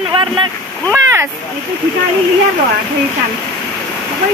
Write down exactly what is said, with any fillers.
warna emas. Itu dikali lihat loh, ada ikan.